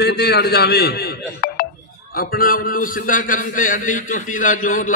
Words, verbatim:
ਤੇ ਅੜ ਜਾਵੇ, ਆਪਣਾ ਉਹਨੂੰ ਸਿੱਧਾ ਕਰਨ ਤੇ ਅੱਡੀ ਚੋਟੀ ਦਾ ਜ਼ੋਰ